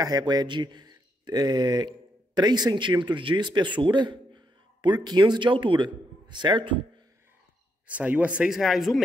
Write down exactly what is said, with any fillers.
A régua é de é, três centímetros de espessura por quinze de altura, certo? Saiu a seis reais o metro.